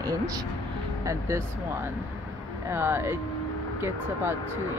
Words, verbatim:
inch, and this one uh, it gets about two